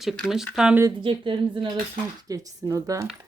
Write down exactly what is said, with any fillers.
çıkmış. Tamir edeceklerimizin arasına geçsin o da.